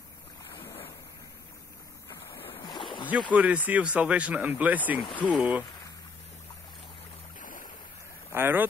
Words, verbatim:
You could receive salvation and blessing too. I wrote